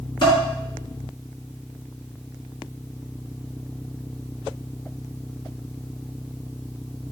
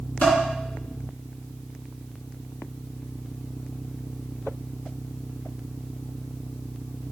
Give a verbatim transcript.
(no speech)